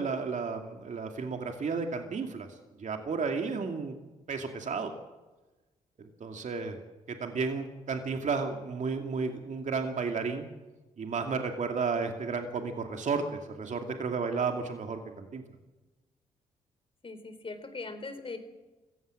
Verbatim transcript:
la, la- la filmografía de Cantinflas. Ya por ahí es un peso pesado. Entonces, que también Cantinflas, muy, muy, un gran bailarín, y más me recuerda a este gran cómico Resortes. Resortes creo que bailaba mucho mejor que Cantinflas. Sí, sí, cierto que antes, eh,